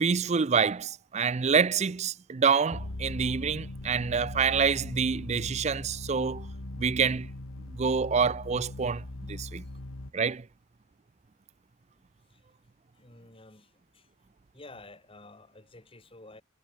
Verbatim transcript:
peaceful vibes, and let sit down in the evening and uh, finalize the decisions so we can go or postpone this week, right? Mm, um, yeah, uh, exactly. So I